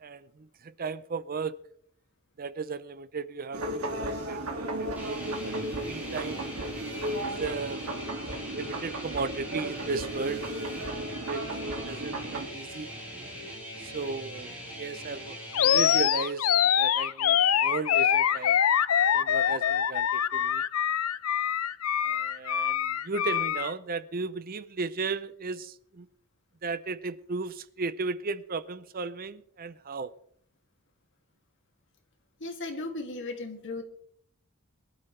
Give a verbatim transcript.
and the time for work, that is unlimited. You have to work and work and work. But free time is a limited commodity in this world, which doesn't come easy. So yes, I've always realized that I need more leisure time than what has been granted to me. And you tell me now, that do you believe leisure is that it improves creativity and problem solving, and how? Yes, I do believe it improves